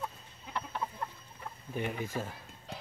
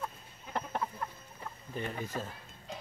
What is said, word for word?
There is a